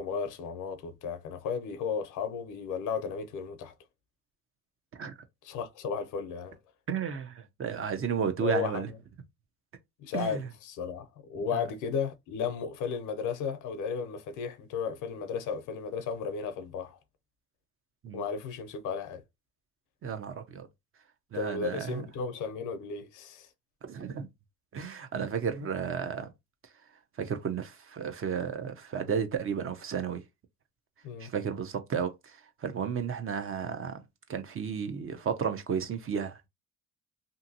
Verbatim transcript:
ومغير صمامات وبتاع. كان اخويا بي هو واصحابه بيولعوا ديناميت ويرموه تحته. صباح صباح الفل يعني. لا، عايزين يموتوه يعني هو ولا إيه؟ مش عارف الصراحة. وبعد كده لموا قفال المدرسة أو تقريبا المفاتيح بتوع قفال المدرسة أو قفال المدرسة هم رامينها في البحر مم. ومعرفوش يمسكوا على حاجة. يا نهار ابيض. كان لا المدرسين انا بتوعهم مسمينه إبليس. انا فاكر آه، فاكر كنا في في في اعدادي تقريبا او في ثانوي، مش مم. فاكر بالظبط قوي. فالمهم ان احنا كان في فتره مش كويسين فيها،